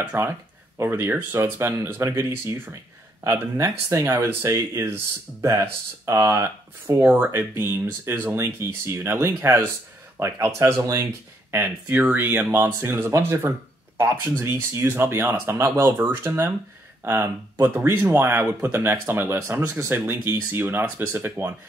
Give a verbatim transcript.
Medtronic over the years, so it's been it's been a good E C U for me. Uh, the next thing I would say is best uh, for a Beams is a Link E C U. Now, Link has like Altezza Link and Fury and Monsoon. There's a bunch of different options of E C Us, and I'll be honest, I'm not well versed in them. Um, but the reason why I would put them next on my list, I'm just going to say Link E C U and not a specific one,